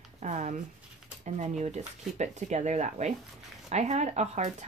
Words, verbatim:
Um, and then you would just keep it together that way. I had a hard